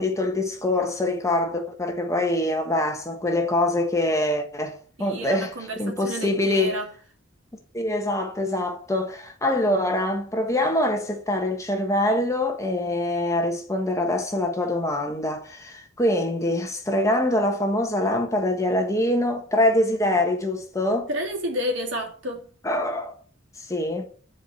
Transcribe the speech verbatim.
capito il discorso, Riccardo, perché poi, vabbè, sono quelle cose che, Sì, è una vabbè, conversazione impossibili. leggera. Sì, esatto, esatto. Allora, proviamo a resettare il cervello e a rispondere adesso alla tua domanda. Quindi, stregando la famosa lampada di Aladino, tre desideri, giusto? Tre desideri, esatto. Sì.